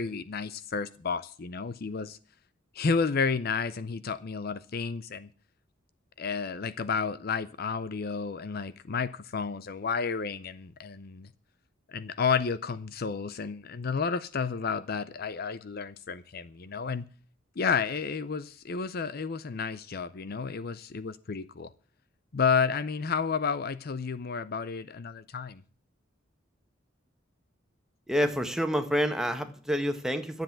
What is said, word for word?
very nice first boss, you know. He was he was very nice, and he taught me a lot of things, and uh, like about live audio and like microphones and wiring and and and audio consoles and and a lot of stuff about that I I learned from him, you know. And yeah, it, it was it was a it was a nice job, you know. It was it was pretty cool. But I mean, how about I tell you more about it another time? Yeah, for sure, my friend. I have to tell you, thank you for